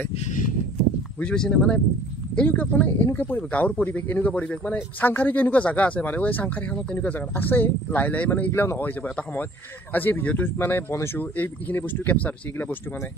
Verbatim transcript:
বুজি পাইছেনে মানে এনেকুৱা মানে এনেকুৱা পৰিৱেশ গাঁৱৰ পৰিৱেশ এনেকুৱা পৰিৱেশ মানে সাংখাৰিক এনেকুৱা জায়গা আছে মানে ওই সাংখাৰিকখনত এনেকুৱা জায়গা আছে লাই লাই মানে এইগিলাও নহয় যাব এটা সময়ত আজি ভিডিঅ'টো মানে বনাইছোঁ এইখিনি বস্তু কেপচাৰ হৈছে এইগিলা বস্তু মানে